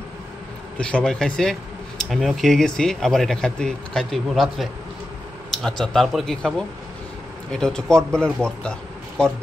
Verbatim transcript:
তো সবাই খাইছে, আমিও খেয়ে গেছি, আবার এটা খাইতে খাইতে হইব রাত্রে। আচ্ছা, তারপরে কি খাবো? এটা হচ্ছে কটবেলের ভর্তা। কট